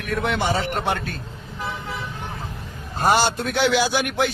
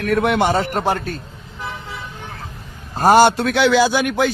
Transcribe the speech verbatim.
निर्भय महाराष्ट्र पार्टी. हा तुम्ही काय व्याजाने पैसे